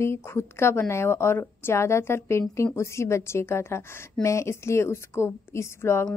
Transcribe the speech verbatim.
खुद का बनाया हुआ और ज़्यादातर पेंटिंग उसी बच्चे का था। मैं इसलिए उसको इस व्लॉग में